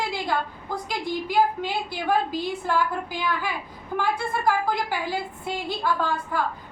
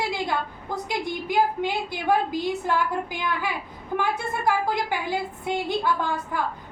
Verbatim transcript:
देगा, उसके जीपीएफ में केवल बीस लाख रुपया है। हिमाचल सरकार को ये पहले से ही आभास था।